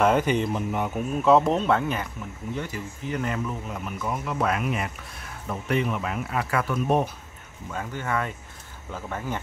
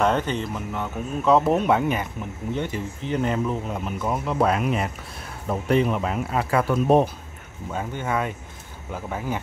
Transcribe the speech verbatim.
Thể thì mình cũng có bốn bản nhạc, mình cũng giới thiệu với anh em luôn là mình có cái bản nhạc đầu tiên là bản Akatonbo, bản thứ hai là cái bản nhạc